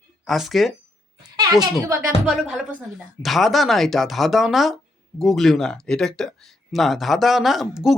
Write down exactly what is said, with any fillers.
আজকে প্রশ্ন, ধাঁধা না, এটা ধাঁধাও না গুগলিও না, এটা একটা না ধাঁধা না গুগলি